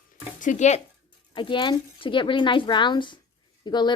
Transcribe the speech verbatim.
To get, again, to get really nice rounds, you go a little